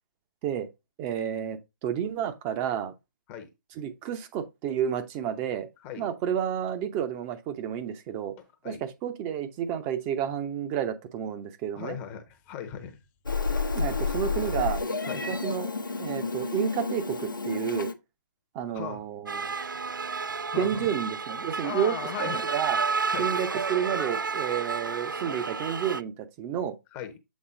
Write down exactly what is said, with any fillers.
で、えーっと、リマからはい。次、クスコっていう街まで、はい。まあ、これは陸路でも、まあ、飛行機でもいいんですけど、確かはい。飛行機でいちじかんかいちじかんはんぐらいだったと思うんですけれどもね。はいはいはい。はいはい。えっと、その国がはい。昔の、えっと、インカ帝国っていう、あはのー原住民ですね。要するにヨーロッパあ。ああ、はいはい。諸国がはい。侵略するまで、えー住んでいた原住民たちの、はい。